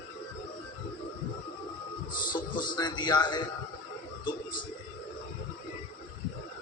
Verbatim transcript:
सुख उसने दिया है, दुख उसने